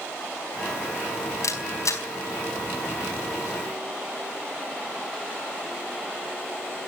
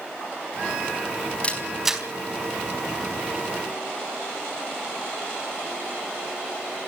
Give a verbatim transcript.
(no speech)